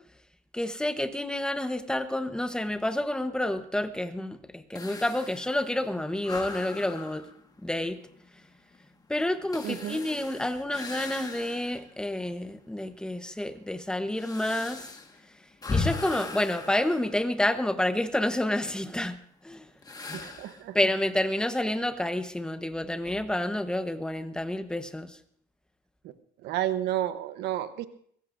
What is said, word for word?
que sé que tiene ganas de estar con... No sé, me pasó con un productor que es, que es muy capo, que yo lo quiero como amigo, no lo quiero como date. Pero él como que uh-huh. tiene algunas ganas de, eh, de, que se, de salir más. Y yo es como, bueno, paguemos mitad y mitad como para que esto no sea una cita. Pero me terminó saliendo carísimo, tipo, terminé pagando creo que cuarenta mil pesos. Ay, no, no.